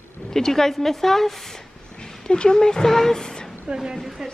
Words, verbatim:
Did you guys miss us? Did you miss us?